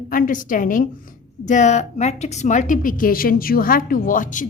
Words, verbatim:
understanding the matrix multiplication, you have to watch